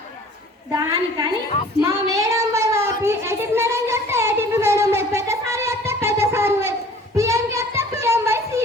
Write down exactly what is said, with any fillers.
దానికని మా madam ATP madam చెప్తే ఏటీపీ మేడం పెద్ద సారి చెప్తే పెద్ద సారి పిఎం చెప్తే పిఎం